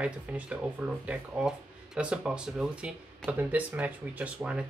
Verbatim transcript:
try to finish the Overlord deck off. That's a possibility, but in this match we just wanted